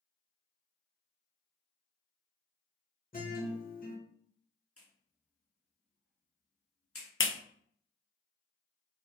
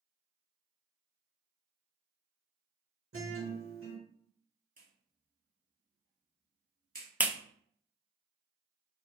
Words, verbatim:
(no speech)